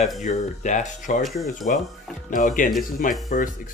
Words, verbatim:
Have your dash charger as well. Now again, this is my first experience